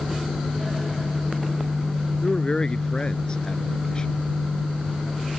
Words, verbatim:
We were very good friends after the mission.